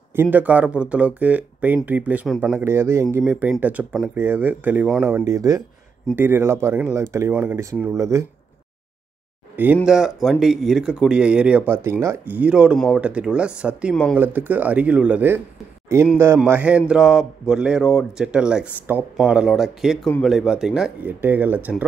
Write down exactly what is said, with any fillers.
இந்த காரை பொறுத்தளவுக்கு பெயிண்ட் ரீப்ளேஸ்மெண்ட் பண்ண கிடையாது, எங்கேயுமே பெயிண்ட் டச்சப் பண்ண கிடையாது. தெளிவான வண்டி இது. இன்டீரியரெல்லாம் பாருங்கள், நல்லா தெளிவான கண்டிஷனில் உள்ளது. இந்த வண்டி இருக்கக்கூடிய ஏரியா பார்த்திங்கன்னா ஈரோடு மாவட்டத்தில் உள்ள சத்தியமங்கலத்துக்கு அருகில் உள்ளது. இந்த Mahindra Bolero jet L X top மாடலோட கேட்கும் விலை பார்த்திங்கன்னா எட்டேகால் லட்சம் ரூபா.